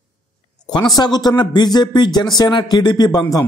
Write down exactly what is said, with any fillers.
కొనసాగుతున్న BJP Janasena TDP బంధం